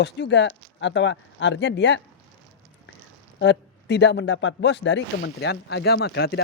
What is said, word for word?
bos juga, atau artinya dia eh, tidak mendapat bos dari Kementerian Agama karena tidak